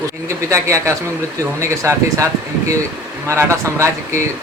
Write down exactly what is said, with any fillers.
इनके पिता की आकस्मिक मृत्यु होने के साथ ही साथ इनके मराठा साम्राज्य के